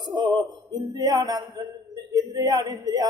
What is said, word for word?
इंद्रियाणां इंद्रियाणि इंद्रिया